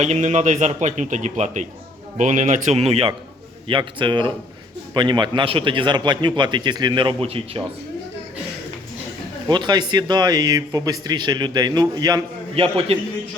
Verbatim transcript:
Їм не треба і зарплатню тоді платити. Бо вони на цьому, ну як? Як це розуміти? На що тоді зарплатню платити, якщо не робочий час? От хай сідає і побистріше людей. Ну, я, я потім...